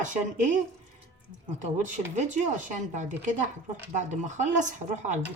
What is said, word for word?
عشان ايه مطولش الفيديو، عشان بعد كده هروح بعد ما اخلص هروح على